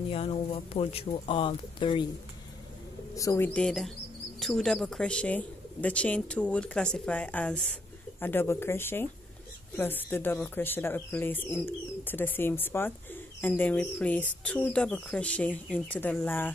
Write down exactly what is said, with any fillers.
yarn over, pull through all three. So we did two double crochet. The chain two would classify as a double crochet plus the double crochet that we place into the same spot, and then we place two double crochet into the last